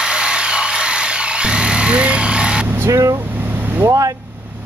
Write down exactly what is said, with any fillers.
Three, two, one.